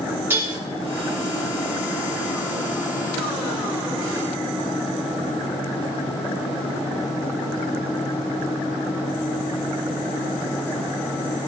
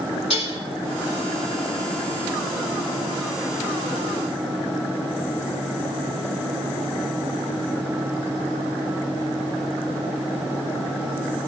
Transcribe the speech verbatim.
(no speech)